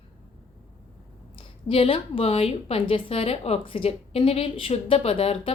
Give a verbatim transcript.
ജലം, വായു, പഞ്ചസാര, ഓക്സിജൻ എന്നിവയിൽ ശുദ്ധ പദാർത്ഥം